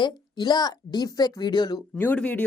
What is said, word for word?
ఇలా deep fake వీడియోలు, nude video